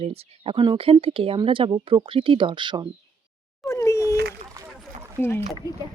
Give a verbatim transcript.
এখন ওখান থেকে আমরা যাব প্রকৃতি দর্শন।